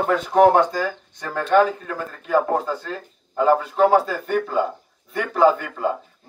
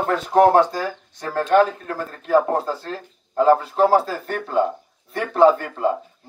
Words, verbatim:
Βρισκόμαστε σε μεγάλη χιλιομετρική απόσταση, αλλά βρισκόμαστε δίπλα, δίπλα, δίπλα.